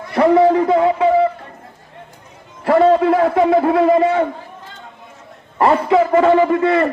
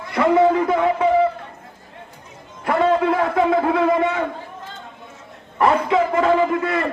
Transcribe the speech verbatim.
সম্মানিত আহ্বায়ক জনাব ইলিয়াস আহমেদ হুবেল জানান আজকের প্রধান অতিথি